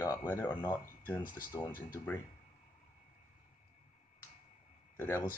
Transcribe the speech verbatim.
uh, whether or not he turns the stones into bread. The devil